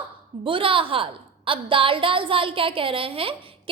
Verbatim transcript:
बुरा हाल। अब दाल डाल जाल क्या कह रहे हैं